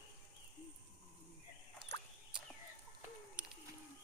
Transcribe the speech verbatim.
(no speech)